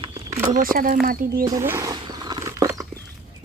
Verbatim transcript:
গোবর সার আর মাটি দিয়ে দেবো।